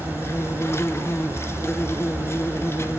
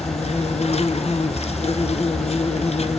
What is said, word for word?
(no speech)